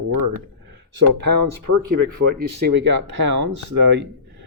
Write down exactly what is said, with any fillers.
word. So pounds per cubic foot, you see we got pounds. The